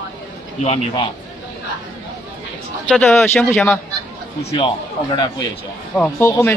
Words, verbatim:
一碗米饭。在这先付钱吗？不需要，后边再付也行。哦，后后面。